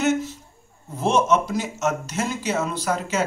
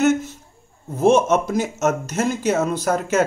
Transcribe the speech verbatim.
वो अपने अध्ययन के अनुसार क्या